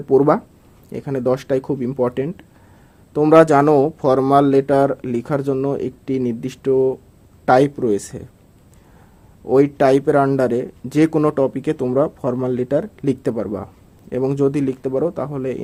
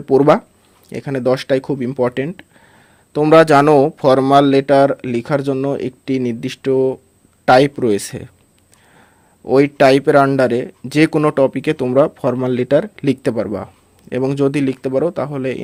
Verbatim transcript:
পড়বা, এখানে দশটাই খুব ইম্পর্টেন্ট। তোমরা জানো ফর্মাল লেটার লেখার জন্য একটি নির্দিষ্ট টাইপ রয়েছে, ওই টাইপের আন্ডারে যে কোনো টপিকে তোমরা ফর্মাল লেটার লিখতে পারবা, এবং যদি লিখতে পারো তাহলে